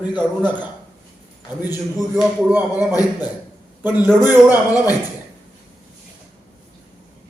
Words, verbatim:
काढू नका, आम्ही जिंकू किंवा पडू आम्हाला माहित नाही, पण लढू एवढं आम्हाला माहिती आहे.